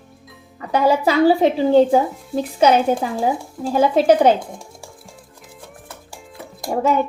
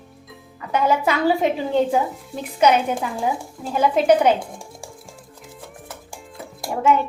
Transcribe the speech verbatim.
आता ह्याला चांगलं फेटून घ्यायचं, मिक्स करायचं चांगलं आणि ह्याला फेटत राहायचं. हे बघा, हे